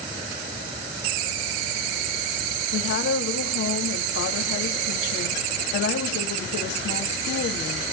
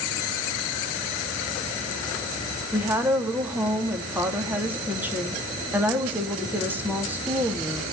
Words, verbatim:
We had our little home and Father had his pension, and I was able to get a small school room